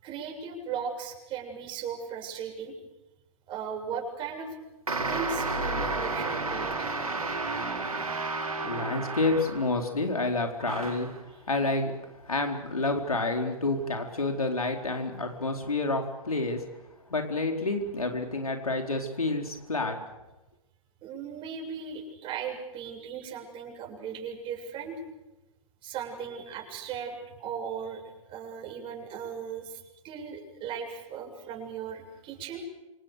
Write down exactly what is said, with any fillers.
Creative blocks can be so frustrating. Uh, what kind of things do you usually create? Landscapes mostly. I love travel. I like I am love trying to capture the light and atmosphere of place. But lately, everything I try just feels flat. Maybe try painting something completely different, something abstract, or uh, even a still life uh, from your kitchen.